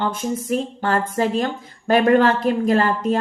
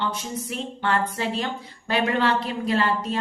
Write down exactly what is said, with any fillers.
Option C വാത്സല്യം. Bible വാക്യം ഗലാത്യ